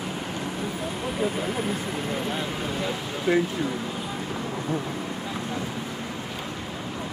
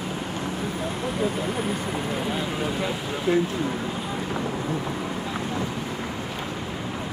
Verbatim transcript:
Thank you.